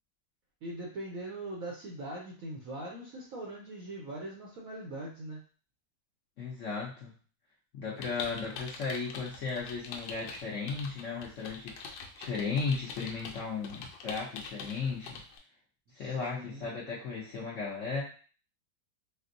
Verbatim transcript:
E dependendo da cidade, tem vários restaurantes de várias nacionalidades, né? Exato. Dá pra, dá pra sair, conhecer às vezes um lugar diferente, né? Um restaurante diferente, experimentar um prato diferente. Sei lá, quem Sim. sabe até conhecer uma galera.